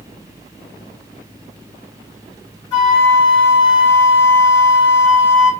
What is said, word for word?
(no speech)